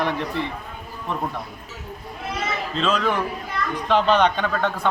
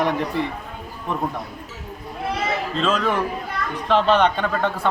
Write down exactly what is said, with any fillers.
అని చెప్పి కోరుకుంటాము. ఈరోజు హుస్నాబాద్ అక్కనపేటకు